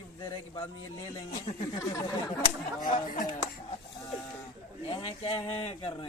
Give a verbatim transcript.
दे रहे कि बाद में ये ले लेंगे और क्या है क्या है कर रहे हैं।